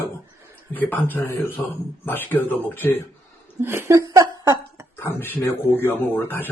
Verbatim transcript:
이렇게 반찬해줘서 맛있게 얻어먹지. 당신의 고귀함을 오늘 다시